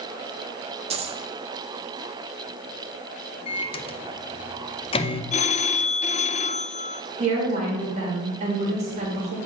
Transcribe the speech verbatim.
He airlined with them and would have spent the whole